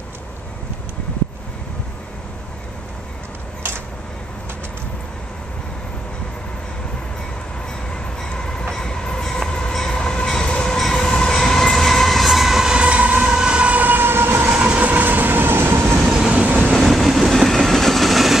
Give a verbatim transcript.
(no speech)